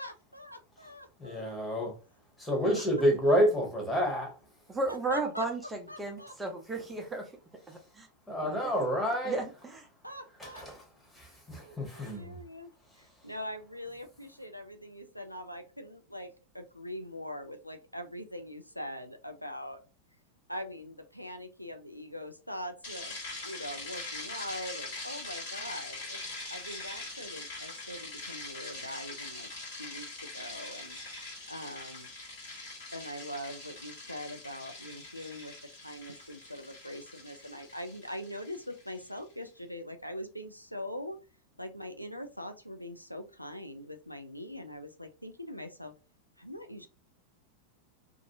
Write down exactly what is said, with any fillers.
You know, so we should be grateful for that. We're we're a bunch of gimps over here. I know, right? Yeah. No, I really appreciate everything you said, Nava. I couldn't like agree more with like everything you said about, I mean, the panicky of the ego's thoughts, that, you know, working out, and oh my God. I mean, that's sort of, I started to become aware of that even like two weeks ago. And, um, and I love what you said about, you know, dealing with the kindness instead of abrasiveness. And I, I, I noticed with myself yesterday, like I was being so, like my inner thoughts were being so kind with my knee. And I was like thinking to myself, I'm not usually,